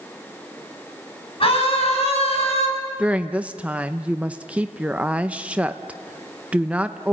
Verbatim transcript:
During this time, you must keep your eyes shut. Do not